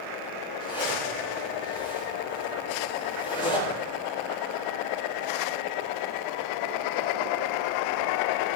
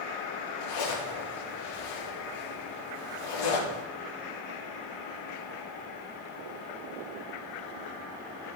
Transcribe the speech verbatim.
(no speech)